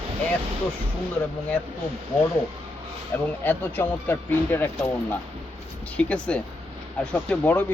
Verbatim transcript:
এত সুন্দর এবং এত বড় এবং এত চমৎকার প্রিন্টের একটা ওড়না, ঠিক আছে। আর সবচেয়ে বড়